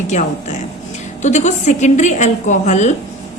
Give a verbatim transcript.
क्या होता है। तो देखो सेकेंडरी अल्कोहल